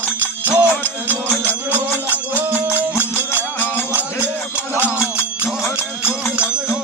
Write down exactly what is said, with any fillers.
(no speech)